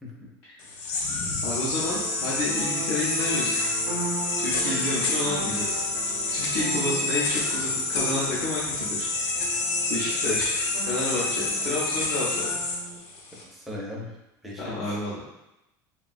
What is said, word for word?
Abi o zaman hadi İngiltere'yi saymıyorsun. Türkiye'yi izliyor musun onu anlayacağız. Türkiye Kupası'nda en çok kupa kazanan takım hangisidir? Beşiktaş, Fenerbahçe, Trabzon, Galatasaray. Galatasaray abi. Tamam Bekliyoruz. abi vallahi.